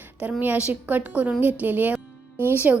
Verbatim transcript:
तर मी अशी कट करून घेतलेली आहे. मी शेव